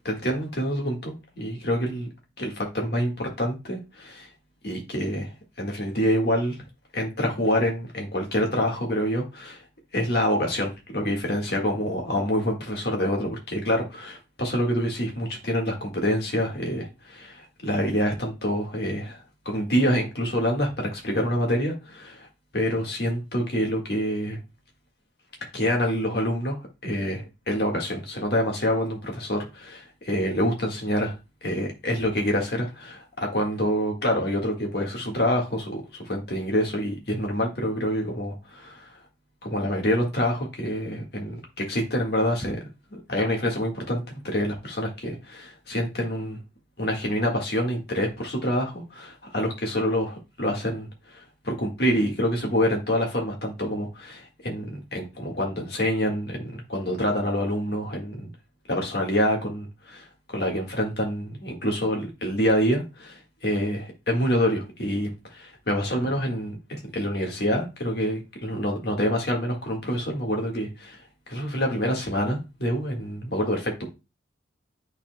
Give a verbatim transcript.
te entiendo, entiendo tu punto. Y creo que el, que el factor más importante y que en definitiva igual entra a jugar en, en cualquier trabajo, creo yo, es la vocación, lo que diferencia como a un muy buen profesor de otro, porque claro, pasa lo que tú decís, muchos tienen las competencias, eh, las habilidades tanto eh, cognitivas e incluso blandas para explicar una materia, pero siento que lo que quedan a los alumnos eh, es la vocación. Se nota demasiado cuando un profesor eh, le gusta enseñar, eh, es lo que quiere hacer, a cuando, claro, hay otro que puede ser su trabajo, su, su fuente de ingreso y, y es normal, pero creo que como, como la mayoría de los trabajos que, en- que existen, en verdad, se, hay una diferencia muy importante entre las personas que sienten un- una genuina pasión e interés por su trabajo a los que solo lo, lo hacen por cumplir. Y creo que se puede ver en todas las formas, tanto como en, en como cuando enseñan, en cuando tratan a los alumnos, en la personalidad con, con la que enfrentan incluso el, el día a día, eh, es muy notorio. Y me pasó al menos en, en- en la universidad, creo que, que lo no- noté demasiado al menos con un profesor, me acuerdo que creo que fue la primera semana de U, en, me acuerdo perfecto,